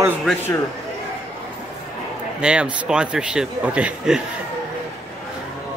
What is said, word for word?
is richer. Damn, sponsorship. Okay.